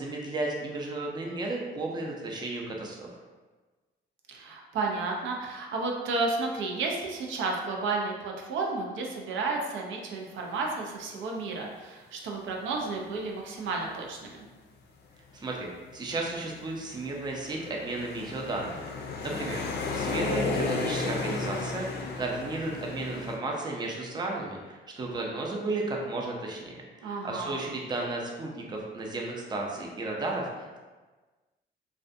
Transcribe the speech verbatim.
замедлять и международные меры по предотвращению катастроф. Понятно. А вот э, смотри, есть ли сейчас глобальные платформы, где собирается метеоинформация со всего мира, чтобы прогнозы были максимально точными? Смотри, сейчас существует всемирная сеть обмена метеоданными. Например, Всемирная метеорологическая организация координирует обмен информацией между странами, чтобы прогнозы были как можно точнее. А в Ага. свою очередь данные от спутников, наземных станций и радаров